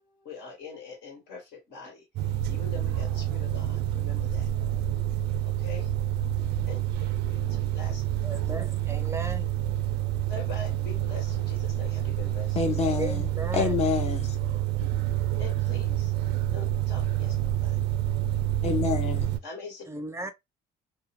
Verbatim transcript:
We are in an imperfect body, even though we got the Spirit of God. Remember that. Okay? And to last. Amen. Amen. Everybody be blessed in Jesus' name. Have you been blessed? Amen. Amen. Amen. And please don't talk against nobody. Amen. I mean, Amen.